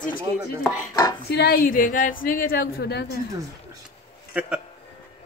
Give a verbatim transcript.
Chirayire kati nenge takutodaka.